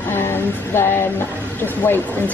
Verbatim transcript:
and then just wait until